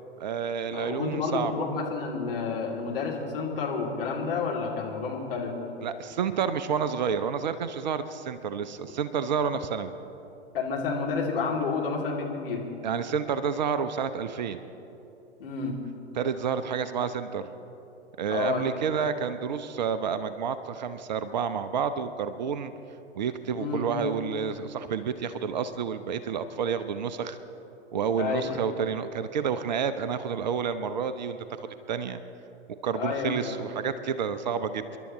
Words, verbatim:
آآ آه، كنت العلوم برضه صعبة. بتروح مثلًا آه، لمدرس في سنتر والكلام ده والّا كان الموضوع مختلف؟ لأ السنتر مش وأنا صغير، وأنا صغير كانش ظهرت السنتر لسه، السنتر ظهر وأنا في ثانوي. كان مثلًا المدرس يبقى عنده أوضة مثلًا بيكتب فيها. يعني السنتر ده ظهر وسنة ألفين. إمم. ابتدت ظهرت حاجة اسمها سنتر. آآ آه. قبل كده كان دروس بقى مجموعات خمسة، أربعة مع بعض وكربون ويكتب وكل إمم. واحد وصاحب البيت ياخد الأصل والبقية الأطفال ياخدوا النسخ، وأول أيوه. نسخة وتاني ن كان كده وخناقات، أنا آخد الأولى المرة دي وأنت تاخد التانية، والكربون أيوه. خلص وحاجات كده صعبة جدًا.